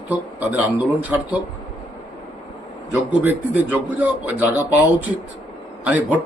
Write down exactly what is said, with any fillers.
সার্থক, তাদের আন্দোলন সার্থক। যোগ্য ব্যক্তিদের যোগ্য জায়গা পাওয়া উচিত। আমি ভোট